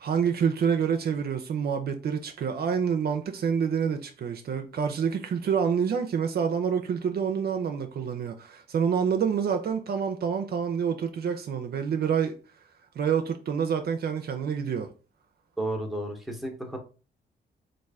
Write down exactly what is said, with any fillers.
Hangi kültüre göre çeviriyorsun muhabbetleri çıkıyor. Aynı mantık senin dediğine de çıkıyor işte. Karşıdaki kültürü anlayacaksın ki mesela adamlar o kültürde onu ne anlamda kullanıyor. Sen onu anladın mı zaten tamam tamam tamam diye oturtacaksın onu. Belli bir ray raya oturttuğunda zaten kendi kendine gidiyor. Doğru doğru. Kesinlikle kat